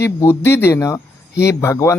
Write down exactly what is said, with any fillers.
बुद्धी देणं ही भगवान